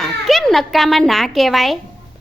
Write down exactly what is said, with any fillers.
કેમ નક્કામાં ના કહેવાય?